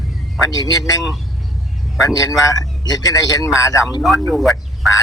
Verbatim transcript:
มันอีกนิดนึงมันเห็นว่าเห็นที่ไหนเห็นหมาดำนอนอยู่หมา